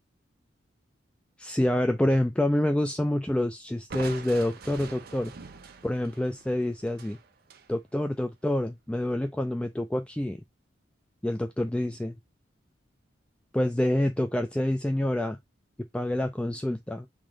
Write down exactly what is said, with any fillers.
Sí, a ver, por ejemplo, a mí me gustan mucho los chistes de doctor, doctor. Por ejemplo, este dice así, doctor, doctor, me duele cuando me toco aquí. Y el doctor dice, pues deje de tocarse ahí, señora, y pague la consulta.